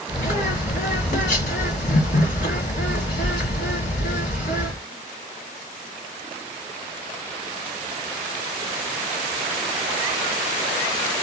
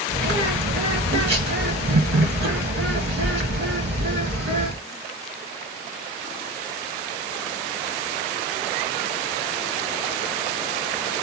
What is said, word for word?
(no speech)